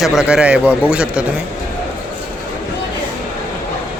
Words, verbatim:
अशा प्रकारे आहे बघू शकता तुम्ही.